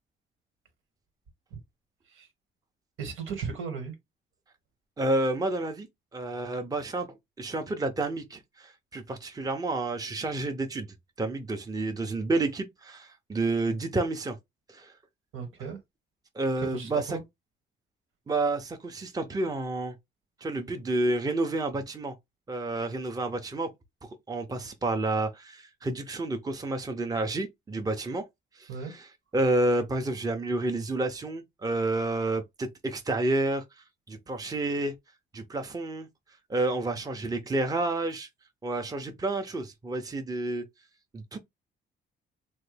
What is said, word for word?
Et sinon, toi, tu fais quoi dans la vie? Euh, moi, dans la vie, euh, bah, je suis un, je suis un peu de la thermique. Plus particulièrement, hein, je suis chargé d'études thermiques dans une, dans une belle équipe de dix thermiciens. Ok. Ça Euh, consiste bah, en ça, quoi? bah, ça consiste un peu en, tu vois, le but de rénover un bâtiment. Euh, rénover un bâtiment, pour, on passe par la réduction de consommation d'énergie du bâtiment. Ouais. Euh, par exemple, je vais améliorer l'isolation, euh, peut-être extérieure, du plancher, du plafond. Euh, on va changer l'éclairage. On va changer plein de choses. On va essayer de, de tout.